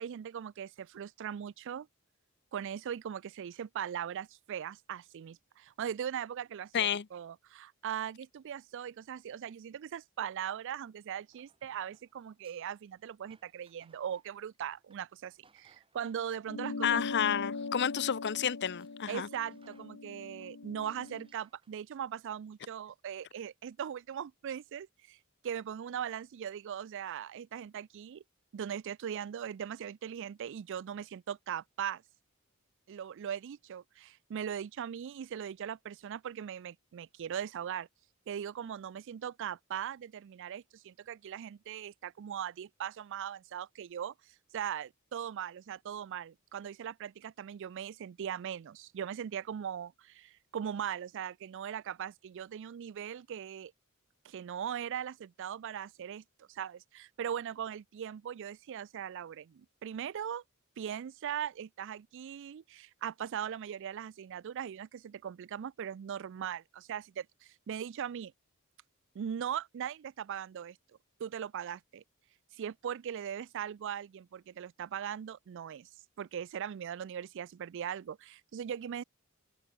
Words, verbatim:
hay gente como que se frustra mucho con eso y como que se dice palabras feas a sí misma. Bueno, yo tuve una época que lo hacía, sí. tipo, ah, qué estúpida soy, cosas así. O sea, yo siento que esas palabras, aunque sea chiste, a veces como que al final te lo puedes estar creyendo. O qué bruta, una cosa así. Cuando de pronto las cosas... Ajá, como en tu subconsciente, ¿no? Ajá. Exacto, como que no vas a ser capaz... De hecho, me ha pasado mucho eh, eh, estos últimos meses que me pongo en una balanza y yo digo, o sea, esta gente aquí, donde yo estoy estudiando, es demasiado inteligente y yo no me siento capaz. Lo, lo he dicho, me lo he dicho a mí y se lo he dicho a las personas porque me, me, me quiero desahogar, que digo como no me siento capaz de terminar esto, siento que aquí la gente está como a diez pasos más avanzados que yo, o sea, todo mal, o sea, todo mal. Cuando hice las prácticas también yo me sentía menos, yo me sentía como, como mal, o sea, que no era capaz, que yo tenía un nivel que, que no era el aceptado para hacer esto, ¿sabes? Pero bueno, con el tiempo yo decía, o sea, Lauren, primero... piensa, estás aquí, has pasado la mayoría de las asignaturas, hay unas que se te complican más, pero es normal. O sea, si te, me he dicho a mí, no, nadie te está pagando esto, tú te lo pagaste. Si es porque le debes algo a alguien porque te lo está pagando, no es, porque ese era mi miedo en la universidad si perdía algo. Entonces yo aquí me